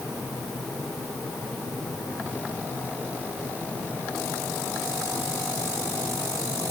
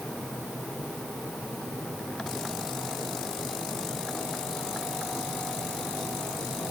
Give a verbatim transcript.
(no speech)